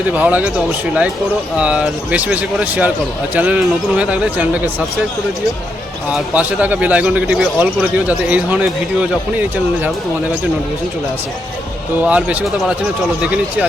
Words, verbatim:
যদি ভালো লাগে তো অবশ্যই লাইক করো আর বেশি বেশি করে শেয়ার করো, আর চ্যানেলে নতুন হয়ে থাকলে চ্যানেলটাকে সাবস্ক্রাইব করে দিও আর পাশে থাকা বেল আইকনটাকে টিপে অল করে দিও, যাতে এই ধরনের ভিডিও যখনই এই চ্যানেলে যাবো তোমাদের কাছে নোটিফিকেশন চলে আসে। তো আর বেশি কথা বাড়াচ্ছি না, চলো দেখে নিচ্ছি